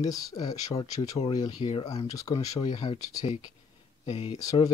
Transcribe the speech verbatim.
In this uh, short tutorial here, I'm just going to show you how to take a survey